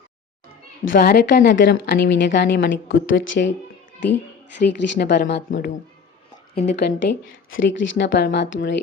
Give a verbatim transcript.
ద్వారకా నగరం అని వినగానే మనకి గుర్తొచ్చేది శ్రీకృష్ణ పరమాత్ముడు. ఎందుకంటే శ్రీకృష్ణ పరమాత్ముడు